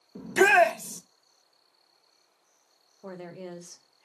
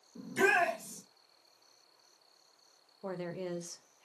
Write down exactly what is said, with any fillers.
Yes! For there is